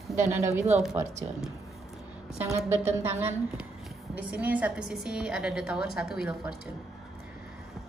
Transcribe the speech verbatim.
dan ada Wheel of Fortune. Sangat bertentangan. Di sini satu sisi ada The Tower, satu Wheel of Fortune.